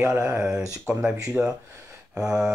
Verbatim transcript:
Là, comme d'habitude, euh,